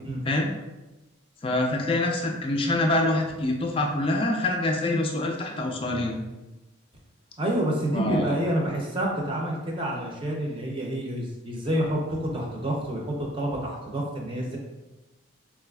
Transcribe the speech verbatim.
فاهم؟ ف- فتلاقي نفسك مش انا بقى لوحدي، الدفعه كلها خارجه سايبه سؤال تحت او سؤالين. ايوه، بس دي بيبقى ايه، انا بحسها بتتعمل كده علشان اللي هي ايه، إز- ازاي يحطوكوا تحت ضغط ويحطوا الطلبه تحت ضغط ان هي ازاي